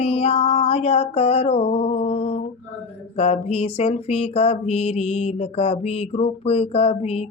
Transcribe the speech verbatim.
आया करो। कभी सेल्फी कभी रील कभी ग्रुप कभी